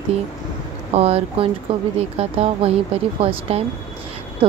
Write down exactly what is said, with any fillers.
थी और कुंज को भी देखा था वहीं पर ही फर्स्ट टाइम। तो